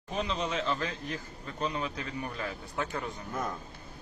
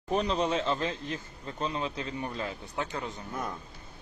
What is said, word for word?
Виконували, а ви їх виконувати відмовляєтесь, так я розумію?